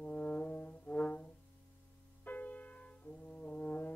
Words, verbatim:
(no speech)